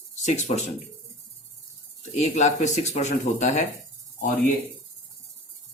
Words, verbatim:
six percent, तो एक लाख पे सिक्स परसेंट होता है और ये